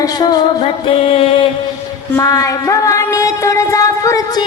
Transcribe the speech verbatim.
शोभते माय भवानी तुळजापूरची